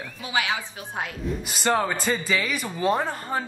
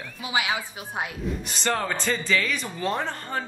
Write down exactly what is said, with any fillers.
Well, my abs feel tight. So today's one hundred